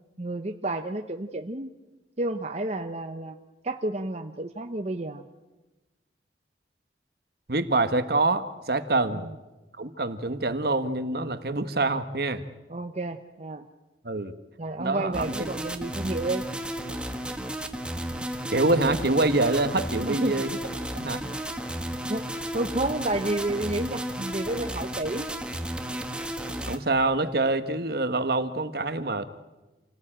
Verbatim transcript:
Người viết bài cho nó chuẩn chỉnh, chứ không phải là là là cách tôi đang làm tự phát như bây giờ. Viết bài sẽ có, sẽ cần, cũng cần chuẩn chỉnh luôn, nhưng nó là cái bước sau nha. Ok. À. Ừ. Rồi ông đó. Quay về cái đồ gì thương hiệu đi. Chịu hả? Chịu quay về lên hết chịu quay về. À. Tôi không tại vì những gì có hại tỷ. Không sao, nó chơi chứ lâu lâu con cái mà